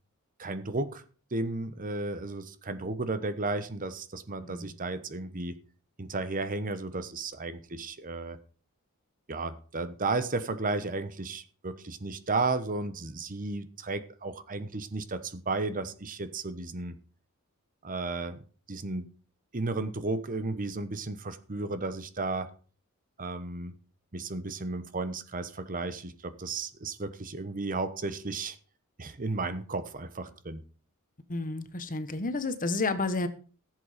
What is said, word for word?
kein Druck dem äh, also, es ist kein Druck oder dergleichen, dass dass man dass ich da jetzt irgendwie hinterherhänge. Also, das ist eigentlich, äh ja, da da ist der Vergleich eigentlich wirklich nicht da, so und s sie trägt auch eigentlich nicht dazu bei, dass ich jetzt so diesen äh, diesen inneren Druck irgendwie so 'n bisschen verspüre, dass ich da, ähm, mich so 'n bisschen mit'm Freundeskreis vergleiche. Ich glaube, das ist wirklich irgendwie hauptsächlich in meinem Kopf einfach drin. Mhm, verständlich. Ne, das ist das ist ja aber sehr